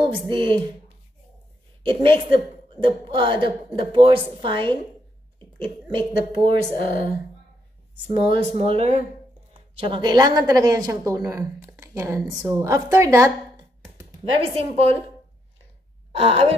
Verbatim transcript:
moves the, it makes the the uh, the the pores fine. It make the pores uh, small, smaller. Tsaka kailangan talaga yan siyang toner. Ayan. So after that, very simple. Uh, I will